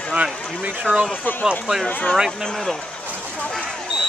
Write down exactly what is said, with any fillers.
Alright, you make sure all the football players are right in the middle.